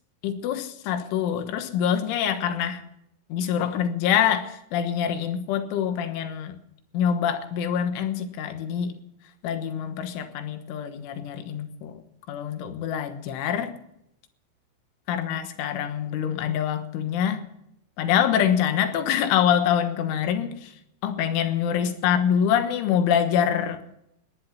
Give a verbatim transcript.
Itu satu. Terus goalsnya ya karena disuruh kerja, lagi nyari info tuh, pengen nyoba B U M N sih Kak. Jadi lagi mempersiapkan itu, lagi nyari-nyari info. Kalau untuk belajar, karena sekarang belum ada waktunya, padahal berencana tuh ke awal tahun kemarin, oh pengen new restart duluan nih, mau belajar